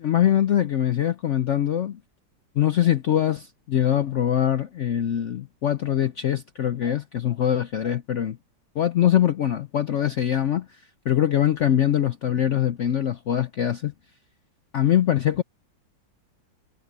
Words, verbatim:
Más bien antes de que me sigas comentando, no sé si tú has llegado a probar el cuatro D Chess, creo que es, que es un juego de ajedrez, pero en cua- no sé por qué, bueno, cuatro D se llama, pero creo que van cambiando los tableros dependiendo de las jugadas que haces. A mí me parecía